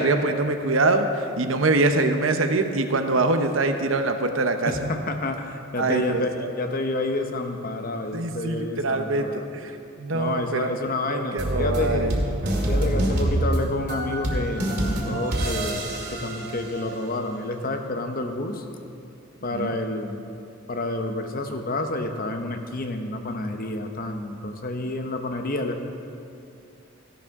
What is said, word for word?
arriba poniéndome cuidado y no me veía salir, no me veía salir, y cuando bajo yo estaba ahí tirado en la puerta de la casa. ya, Ay, te, ya, te, ya te vio ahí desamparado. Sí, sí, literalmente. No, no, eso pero, es una vaina. Fíjate, fíjate que hace poquito hablé con un amigo que, que, que, que lo robaron. Él estaba esperando el bus para, el, para devolverse a su casa y estaba en una esquina, en una panadería. Entonces ahí en la panadería...